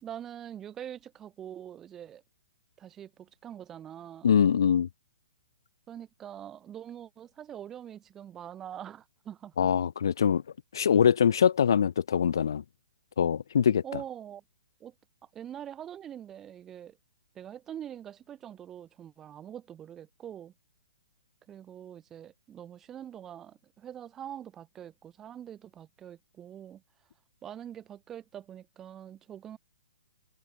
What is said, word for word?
나는 육아휴직하고 이제 다시 복직한 거잖아. 음, 음. 그러니까 너무 사실 어려움이 지금 많아. 아, 그래. 좀, 쉬, 오래 좀 쉬었다 가면 또 더군다나 더 힘들겠다. 어, 어, 옛날에 하던 일인데 이게 내가 했던 일인가 싶을 정도로 정말 아무것도 모르겠고, 그리고 이제 너무 쉬는 동안 회사 상황도 바뀌어 있고, 사람들도 바뀌어 있고, 많은 게 바뀌어 있다 보니까 적응